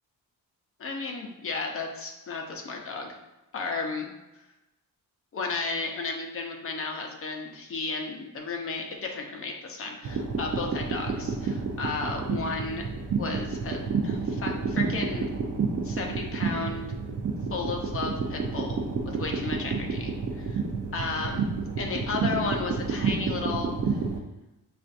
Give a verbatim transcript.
I mean, yeah, that's not the smart dog. Um, when I when I moved in with my now husband, he and the roommate, a different roommate this time, uh, both had dogs. Uh, one was a freaking seventy pound, full of love pit bull with way too much energy. Um, and the other one was a tiny little